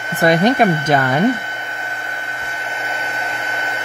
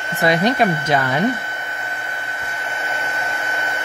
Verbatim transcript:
So I think I'm done.